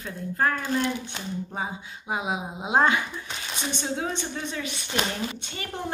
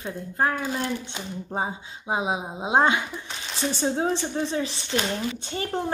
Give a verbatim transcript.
for the environment and blah, la, la, la, la, la. So, so those, those are staying. Table